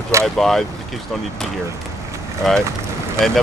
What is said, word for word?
Drive by, the kids don't need to be here. All right, and